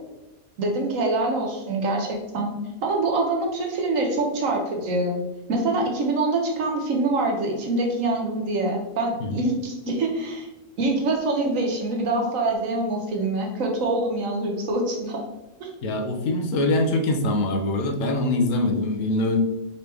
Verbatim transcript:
Dedim ki helal olsun gerçekten. Ama bu adamın tüm filmleri çok çarpıcı. Mesela iki bin onda çıkan bir filmi vardı İçimdeki Yangın diye. Ben Hı hı. ilk ilk ve son izleyişimdi. Bir daha asla izleyemem o filmi. Kötü oldum yani duygusal açıdan. Ya o filmi söyleyen çok insan var bu arada. Ben onu izlemedim. Villeneuve